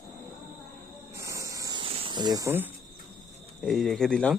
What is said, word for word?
দেখুন এই রেখে দিলাম।